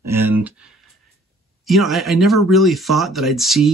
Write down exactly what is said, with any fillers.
And, you know, I, I never really thought that I'd see